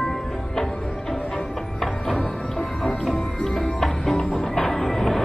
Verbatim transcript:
(no speech)